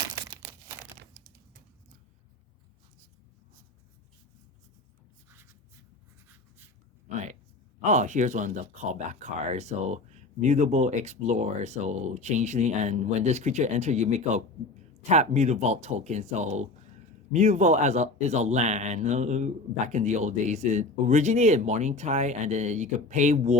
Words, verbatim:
All right. Oh, here's one of the callback cards. So Mutable Explorer. So Changeling, and when this creature enters, you make a tap Mutavault token. So Mutavault as a is a land. Uh, back in the old days, it originated in Morning Tide, and then you could pay one.